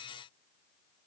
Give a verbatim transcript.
(no speech)